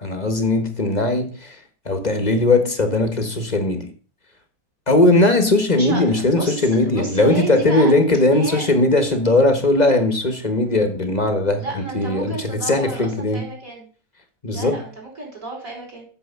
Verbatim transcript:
انا قصدي ان انت تمنعي او تقللي وقت استخدامك للسوشيال ميديا، او امنعي السوشيال مش ميديا. مش ه- لازم سوشيال بص ميديا. بص لو انت هي دي بتعتبري بقى لينكد ان سوشيال خناقة. ميديا عشان تدوري على شغل، لا هي مش سوشيال ميديا بالمعنى ده. لا، ما انت انت ممكن مش هتتسهلي في تدور لينكد اصلا في اي ان. مكان. لا لا، بالظبط. انت ممكن تدور في اي مكان.